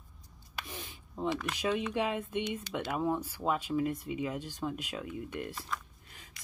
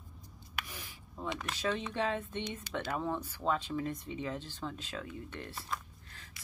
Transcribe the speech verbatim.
I want to show you guys these, but I won't swatch them in this video. I just wanted to show you this.